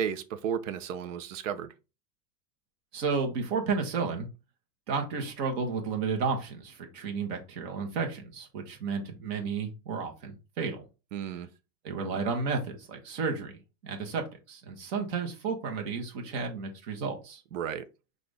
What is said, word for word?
case before penicillin was discovered? So, before penicillin, doctors struggled with limited options for treating bacterial infections, which meant many were often fatal. Hmm. They relied on methods like surgery, antiseptics, and sometimes folk remedies, which had mixed results. Right.